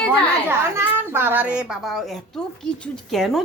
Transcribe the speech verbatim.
বাবা রে বাবা, এত কিছু কেন